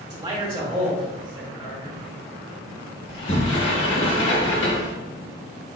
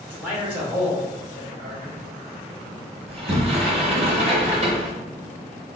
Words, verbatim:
Liner's a hole.